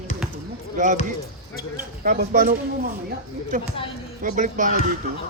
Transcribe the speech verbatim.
Gagi. Tapos paano? Babalik pa ako dito.